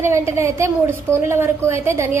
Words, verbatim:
వెంటనే అయితే మూడు స్పూన్ల వరకు అయితే ధనియా